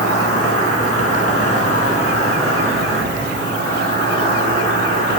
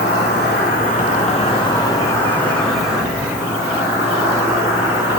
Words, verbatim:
(no speech)